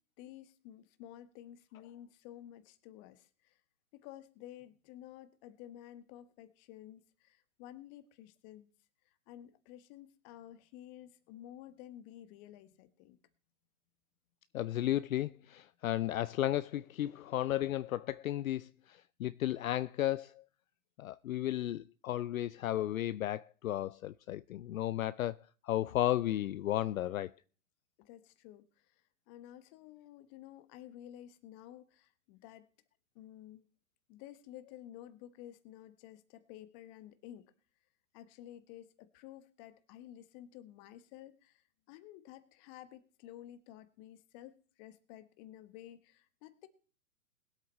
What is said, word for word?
These m- small things mean so much to us because they do not uh, demand perfections, only presence. And presence uh, heals more than we realize, I think. Absolutely. And as long as we keep honoring and protecting these little anchors, uh, we will always have a way back to ourselves, I think, no matter how far we wander, right? That's true. And also, you know, I realize now that um, this little notebook is not just a paper and ink. Actually, it is a proof that I listen to myself, and that habit slowly taught me self respect in a way nothing